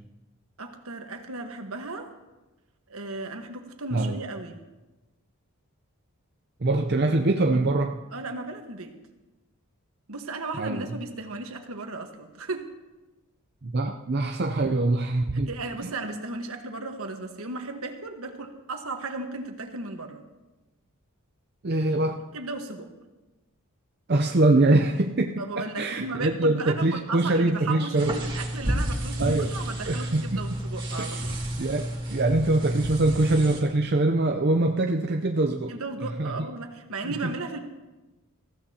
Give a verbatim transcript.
اكتر اكله بحبها، آه، انا بحب الكفته المشويه اه. قوي. وبرضه بتعملها في البيت ولا من بره؟ اه لا، بعملها في البيت. بص انا واحده من الناس ما اه. بيستهونيش اكل بره اصلا. ده ده احسن حاجه والله. يعني بص انا ما بيستهونيش اكل بره خالص، بس يوم ما احب اكل باكل اصعب حاجه ممكن تتاكل من بره. ايه هي بقى؟ كبده والسجق. اصلا يعني. ما بقول لك يوم ما يعني انت باكل ما بقى باكل بتاكليش اصعب كشري، يعني، ما بتاكليش بحوش شاورما؟ الاكل اللي انا باكله في البيت ايوه. وبدخله في الكبده والسجق على طول. يعني يعني انت ما بتاكليش مثلا كشري، ما بتاكليش شاورما، وما بتاكلي بتاكلي كبده كبده وسجق. وسجق اه والله، مع اني بعملها في البيت.